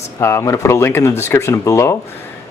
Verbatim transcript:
Uh, I'm going to put a link in the description below.